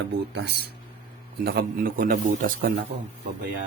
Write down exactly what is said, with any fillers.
Nabutas. Kung, naka, kung nabutas ka, nako, pabayaan.